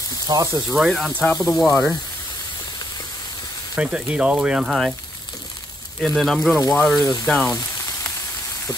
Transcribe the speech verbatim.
You toss this right on top of the water. Crank that heat all the way on high. And then I'm gonna water this down.